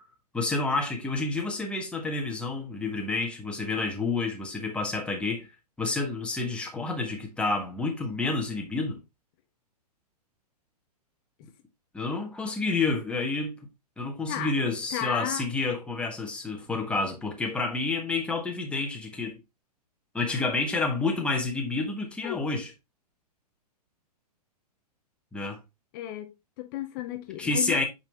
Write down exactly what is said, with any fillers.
Você não acha que hoje em dia você vê isso na televisão livremente, você vê nas ruas, você vê passeata gay, você, você discorda de que está muito menos inibido? Eu não conseguiria, aí eu não Tá, conseguiria, sei lá, tá. seguir a conversa se for o caso, porque pra mim é meio que auto-evidente de que antigamente era muito mais inibido do que é hoje, né? É, tô pensando aqui, Que mas se é